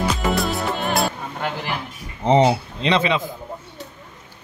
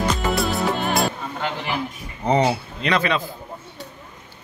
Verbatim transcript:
Oh, enough, enough.